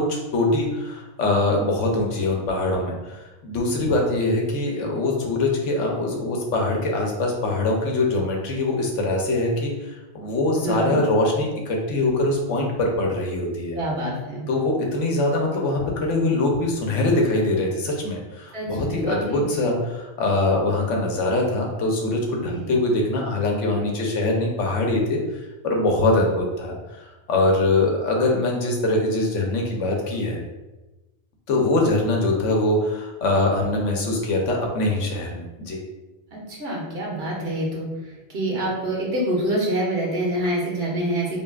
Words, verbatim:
कुछ चोटी अ, बहुत ऊँची है उन पहाड़ों में। दूसरी बात ये है कि वो सूरज के अ, उस उस पहाड़ के आस-पास पहाड़ों की जो ज्योमेट्री है वो इस तरह से है कि वो सारा ज़रूर, रोशनी इकट्ठी होकर उस पॉइंट पर पड़ रही होती है। क्या बात है! तो वो इतनी ज़्यादा मतलब वहाँ पे खड़े हुए लोग भी सुनहरे दिखाई दे रहे थे सच में। सच बहुत ही में, वाक़ई में। अद्भुत-सा अ, वहाँ का नज़ारा था। तो सूरज को ढलते हुए देखना हालाँकि वहाँ नीचे शहर नहीं पहाड़ ही थे, पर बहुत अद्भुत था। और अगर मैं जिस तरह के जिस झरने की बात की है, तो वो झरना जो था वो अ, हमने महसूस किया था अपने ही शहर में। जी। अच्छा, क्या बात है ये तो, कि आप इतने खूबसूरत शहर में रहते हैं जहाँ ऐसे झरने हैं, ऐसी